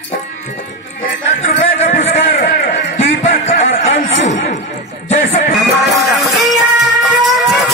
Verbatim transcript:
दस रुपए का पुरस्कार दीपक और अंशु जैसे